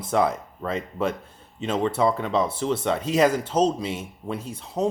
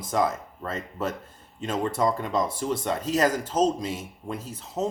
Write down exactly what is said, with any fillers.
side, right? But, you know, we're talking about suicide. He hasn't told me when he's home